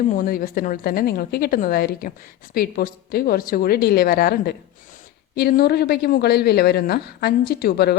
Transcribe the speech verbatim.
മൂന്ന് ദിവസത്തിനുള്ളിൽ തന്നെ നിങ്ങൾക്ക് കിട്ടുന്നതായിരിക്കും. സ്പീഡ് പോസ്റ്റ് കുറച്ചുകൂടി ഡിലേ വരാറുണ്ട്. ഇരുന്നൂറ് രൂപയ്ക്ക് മുകളിൽ വില വരുന്ന അഞ്ച് ട്യൂബറുകൾ